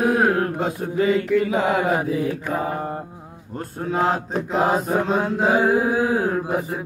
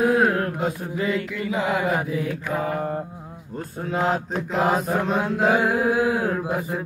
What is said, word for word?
बस बेकिनारा देखा, उस नात का समंदर बस